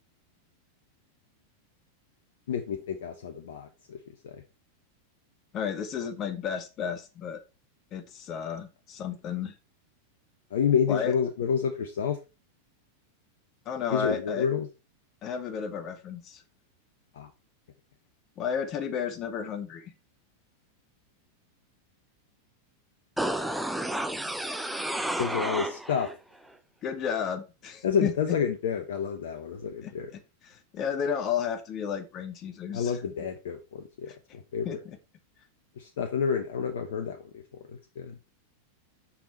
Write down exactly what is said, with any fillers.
Make me think outside the box, as you say. All right, this isn't my best best, but it's uh, something. Oh, you made these riddles, riddles up yourself? Oh no, I, I, I have a bit of a reference. Ah. Okay. Why are teddy bears never hungry? Stuff. Good job. That's a, that's like a joke. I love that one. That's like a joke. Yeah, they don't all have to be like brain teasers. I love the dad joke ones. Yeah, it's my favorite. There's stuff I never. I don't know if I've heard that one before. That's good.